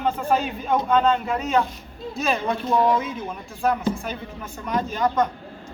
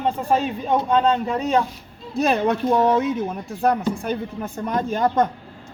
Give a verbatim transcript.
Sasa hivi au anaangalia, je, wakiwa wawili wanatazama sasa hivi tunasemaje hapa?